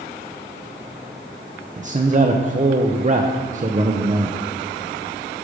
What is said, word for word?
"It sends out a cold breath," said one of the men.